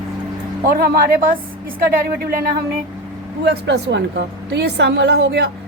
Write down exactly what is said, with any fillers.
और हमारे पास इसका डेरिवेटिव लेना है हमने टू एक्स प्लस वन का, तो ये सम वाला हो गया।